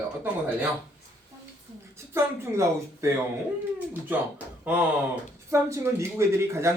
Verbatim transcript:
어떤 거 살래요? 십삼 층 사고 싶대요. 음, 그쵸? 어, 십삼 층은 미국 애들이 가장